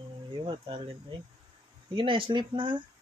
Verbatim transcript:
Di ba talent eh? Sige na, sleep na.